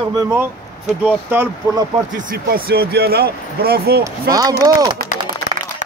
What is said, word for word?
énormément في دوا الطلب pour la participation ديالها. برافو برافو.